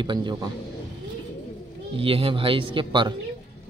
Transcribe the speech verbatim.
पंजों का। ये हैं भाई इसके पर,